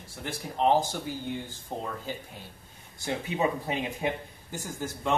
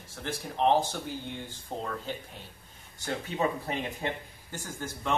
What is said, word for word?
So this can also be used for hip pain. So if people are complaining of hip, this is this bone.